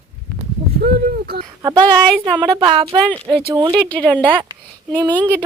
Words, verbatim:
അപ്പോൾ ഗായ്സ് നമ്മുടെ പാപ്പൻ ചൂണ്ടിട്ടിട്ടുണ്ട്. ഇനി മീൻ കിട്ടും.